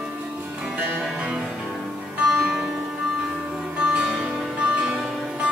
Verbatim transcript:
(no speech)